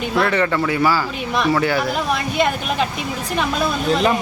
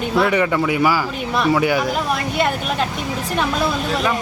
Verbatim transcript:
வீடு கட்ட முடியுமா? முடியாது. அதெல்லாம் வாங்கி அதுக்கெல்லாம் கட்டி முடிச்சு நம்மளும் வந்து